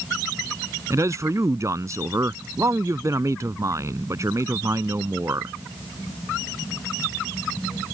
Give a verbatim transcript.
And as for you, John Silver, long you've been a mate of mine, but you're mate of mine no more.